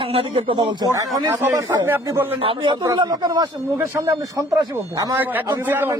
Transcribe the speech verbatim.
সাংবাদিকের কথা বলছেন, এখনই সবার সামনে আপনি বললেন, আমি এতগুলো লোকের মুখের সামনে আপনি সন্ত্রাসী বলছেন।